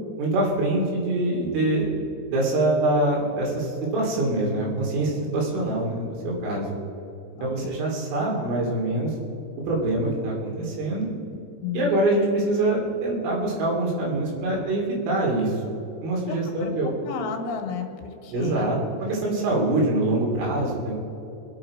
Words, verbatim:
muito à frente de de dessa da dessa situação mesmo, né, a consciência situacional, né, no seu caso. Então você já sabe mais ou menos o problema que está acontecendo, e agora a gente precisa tentar buscar alguns caminhos para evitar isso. Uma É sugestão que eu preocupada, né, porque exato, uma questão de saúde no longo prazo, né.